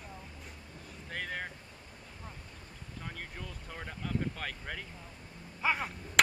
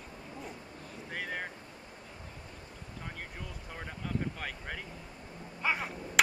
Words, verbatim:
Stay there. It's on you, Jules. Tell her to up and bite. Ready? Ha!